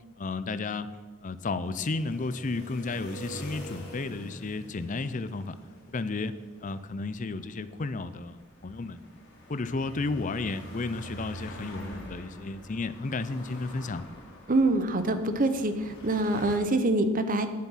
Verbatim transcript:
呃，大家呃早期能够去更加有一些心理准备的这些简单一些的方法。我感觉呃可能一些有这些困扰的朋友们，或者说对于我而言，我也能学到一些很有用的一些经验。很感谢你今天的分享。嗯，好的，不客气。那嗯、呃谢谢你，拜拜。